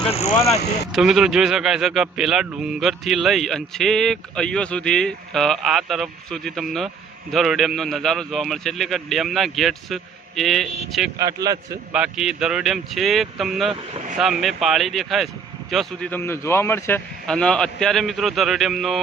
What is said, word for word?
તો મિત્રો જોઈ શકાય છે કે પેલા ડુંગરથી લઈ અને છેક અહીંયા સુધી આ તરફ સુધી તમને ધરોઈ ડેમનો નજારો જોવા મળશે. એટલે કે ડેમના ગેટ્સ એ છેક આટલા જ છે. બાકી ધરોઈ ડેમ છેક તમને સામે પાળી દેખાય છે ત્યાં સુધી તમને જોવા મળશે. અને અત્યારે મિત્રો ધરોઈ ડેમનો